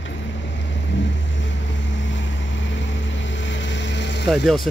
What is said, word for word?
Tá, Delcio,